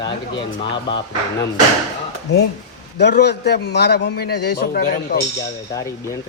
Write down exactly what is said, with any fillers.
આગજે મા બાપ નું નામ હું દરરોજ તે મારા મમ્મીને જય સોમનારાયણ કહું. ગરમ થઈ જાવે તારી બેન